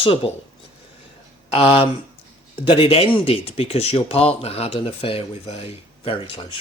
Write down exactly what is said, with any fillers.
possible um, that it ended because your partner had an affair with a very close